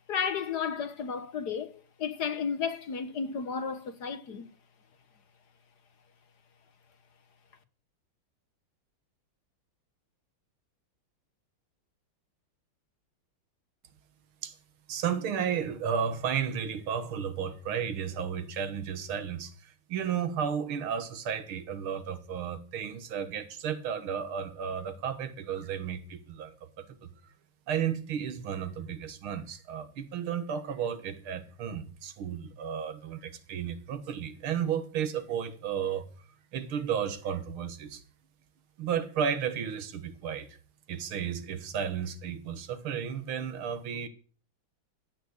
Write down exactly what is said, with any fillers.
Pride is not just about today, it's an investment in tomorrow's society. Something I uh, find really powerful about pride is how it challenges silence. You know how in our society a lot of uh, things uh, get swept under on, uh, the carpet because they make people uncomfortable. Identity is one of the biggest ones. Uh, people don't talk about it at home, school uh, don't explain it properly, and workplace avoid uh, it to dodge controversies. But pride refuses to be quiet. It says if silence equals suffering, when uh, we